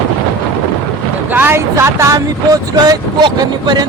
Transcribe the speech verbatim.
काय आता आम्ही पोहोचलोय कोकणी पर्यंत.